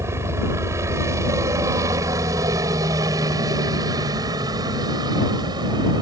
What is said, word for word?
(no speech)